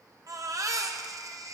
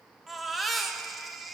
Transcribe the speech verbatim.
(no speech)